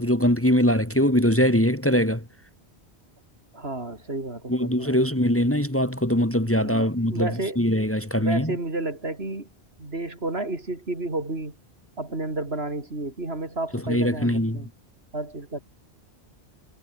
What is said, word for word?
जो गंदगी मिला रखी है वो भी तो जहरी है एक तरह का। हाँ सही बात है, वो समझ रहा दूसरे हूँ। उसमें लेना इस बात को तो मतलब ज्यादा हाँ मतलब वैसे, सही रहेगा इसका वैसे मीन। मुझे लगता है कि देश को ना इस चीज़ की भी हॉबी अपने अंदर बनानी चाहिए कि हमें साफ सफाई सफाई का ध्यान रखने की। रखें, हर चीज़ का।